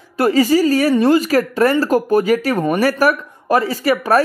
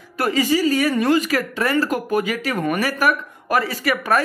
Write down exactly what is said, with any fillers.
तो इसीलिए न्यूज के ट्रेंड को पॉजिटिव होने तक और इसके प्राइस